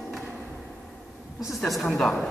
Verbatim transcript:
Das ist der Skandal.